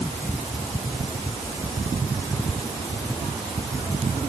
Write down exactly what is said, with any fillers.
(no speech)